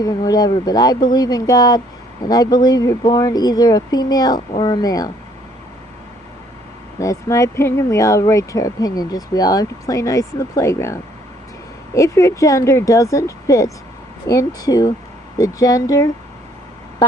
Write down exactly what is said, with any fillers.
and whatever, but I believe in God, and I believe you're born either a female or a male. That's my opinion. We all have a right to our opinion, just we all have to play nice in the playground. If your gender doesn't fit into the gender